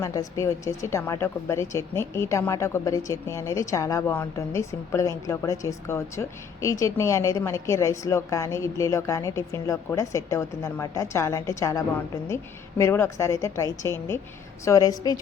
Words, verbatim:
మన రెసిపీ వచ్చేసి టమాటా కొబ్బరి చట్నీ. ఈ టమాటా కొబ్బరి చట్నీ అనేది చాలా బాగుంటుంది, సింపుల్గా ఇంట్లో కూడా చేసుకోవచ్చు. ఈ చట్నీ అనేది మనకి రైస్లో కానీ ఇడ్లీలో కానీ టిఫిన్లో కూడా సెట్ అవుతుంది అనమాట. చాలా అంటే చాలా బాగుంటుంది. మీరు కూడా ఒకసారి అయితే ట్రై చేయండి. So recipe